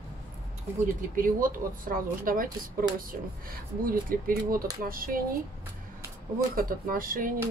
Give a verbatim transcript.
Будет ли перевод? Вот сразу же давайте спросим. Будет ли перевод отношений? Выход отношений.